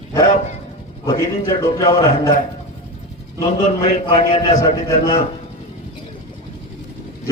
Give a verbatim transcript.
ह्या भगिनींच्या डोक्यावर हंडा आहे. दोन दोन मैल पाणी आणण्यासाठी त्यांना